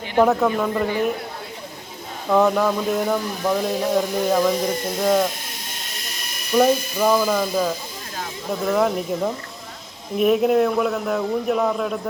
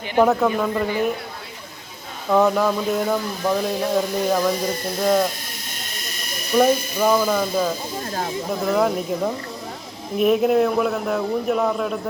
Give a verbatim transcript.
வணக்கம் நண்பர்களே, நாம் இந்த தினம் பதுளை நகரிலே அமைந்திருக்கின்ற புலைட் ராவணா என்ற இடத்துல தான் நிற்கின்றோம். இங்கே ஏற்கனவே உங்களுக்கு அந்த ஊஞ்சல் ஆடுற இடத்த